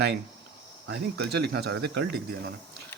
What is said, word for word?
Nine I think culture लिखना चाह रहे थे, कल्ट लिख दिया इन्होंने।